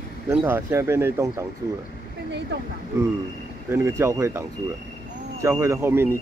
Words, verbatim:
灯塔现在被那一栋挡住了。被那一栋挡住？嗯，被那个教会挡住了。哦、教会的后面你。